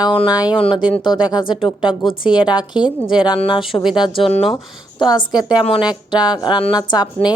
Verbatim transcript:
নাই, অন্যদিন তো দেখা যাচ্ছে টুকটাক গুছিয়ে রাখি যে রান্নার সুবিধার জন্য। তো আজকে তেমন একটা রান্নার চাপ নেই।